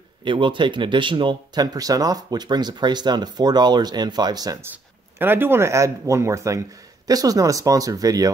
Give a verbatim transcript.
it will take an additional ten percent off, which brings the price down to four dollars and five cents. And I do want to add one more thing. This was not a sponsored video.